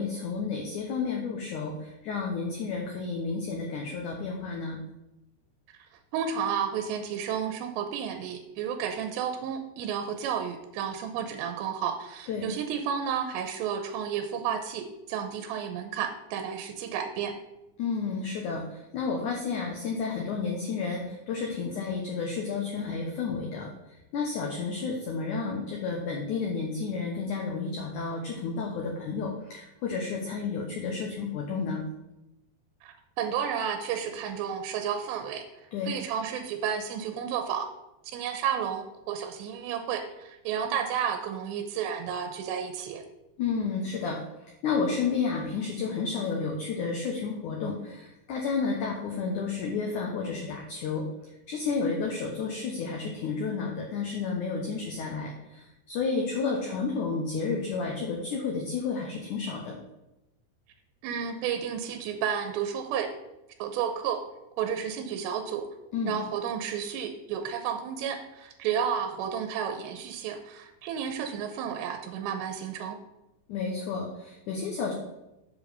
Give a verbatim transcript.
从哪些方面入手，让年轻人可以明显的感受到变化呢？通常啊，会先提升生活便利，比如改善交通、医疗和教育，让生活质量更好。有对，些地方呢，还设创业孵化器，降低创业门槛，带来实际改变。嗯，是的。那我发现啊，现在很多年轻人都是挺在意这个社交圈还有氛围的。那小城市怎么让这个本地的年轻人更加容易找到志同道合的朋友，或者是参与有趣的社群活动呢？很多人啊，确实看重社交氛围，可以对，尝试举办兴趣工作坊、青年沙龙或小型音乐会，也让大家啊更容易自然的聚在一起。嗯，是的。那我身边啊，平时就很少有有趣的社群活动，大家呢大部分都是约饭或者是打球。之前有一个手作市集还是挺热闹的，但是呢没有坚持下来。所以除了传统节日之外，这个聚会的机会还是挺少的。嗯，可以定期举办读书会、手作课或者是兴趣小组，让嗯。活动持续有开放空间。只要啊活动它有延续性，青年社群的氛围啊就会慢慢形成。没错，有些小